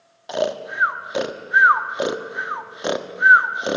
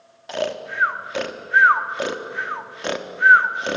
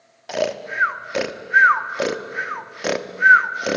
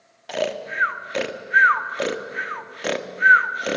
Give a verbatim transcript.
(no speech)